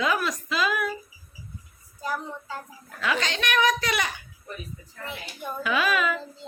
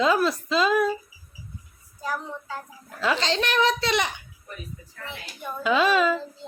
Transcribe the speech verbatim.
मस्त काही नाही होत त्याला. हा